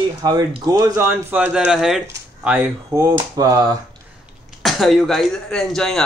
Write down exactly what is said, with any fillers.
how it goes on further ahead. I hope uh, you guys are enjoying